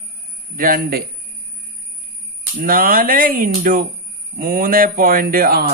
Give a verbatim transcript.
രണ്ട് നാല് ഇൻറ്റു മൂന്ന് പോയിന്റ് ആറ്